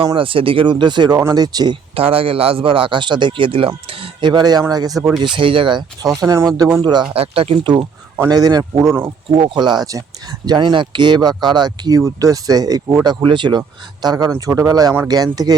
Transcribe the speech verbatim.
আমরা সেদিকের উদ্দেশ্যে রওনা দিচ্ছি। তার আগে লাস্টবার আকাশটা দেখিয়ে দিলাম। এবারে আমরা এসে পড়েছি সেই জায়গায়। শ্মশানের মধ্যে বন্ধুরা একটা কিন্তু অনেক দিনের পুরনো কুয়ো খোলা আছে। জানি না কে বা কারা কি উদ্দেশ্যে এই কুয়োটা খুলেছিল, তার কারণ ছোটোবেলায় আমার জ্ঞান থেকে